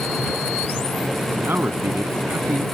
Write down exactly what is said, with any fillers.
Now repeat it.